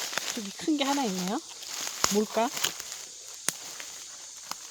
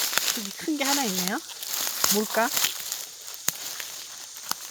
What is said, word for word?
큰 게 하나 있네요. 뭘까?